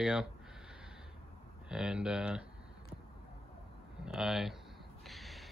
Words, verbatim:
go. And uh, I